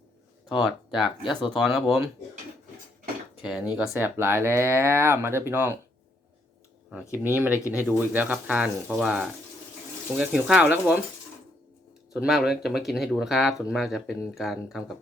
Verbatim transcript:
ทอดจากยโสธรครับผมแค่นี้ก็แซ่บหลายแล้วมาเด้อพี่น้องคลิปนี้ไม่ได้กินให้ดูอีกแล้วครับท่านเพราะว่าคงจะหิวข้าวแล้วครับผมส่วนมากเราจะไม่กินให้ดูนะครับส่วนมากจะเป็นการทำกับ